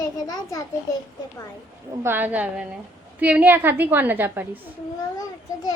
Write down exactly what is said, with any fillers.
রেখে দাও যাতে দেখতে পাই। পাওয়া যাবে না, তুই এমনি এক হাতেই কর না যা পারিস।